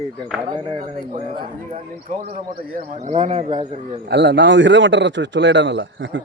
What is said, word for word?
ಅಲ್ಲ ನಾವು ಹಿರೇಮಠರ ಚಲೋ ಇಡನಲ್ಲ.